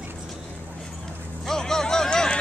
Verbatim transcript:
Go, go, go, go!